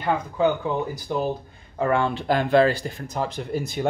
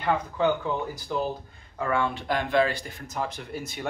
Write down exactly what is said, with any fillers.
have the Quail Coil installed around um, various different types of insulation.